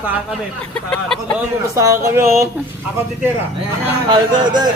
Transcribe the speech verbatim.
Saan kami? Saan? Ako titira. Ako titira.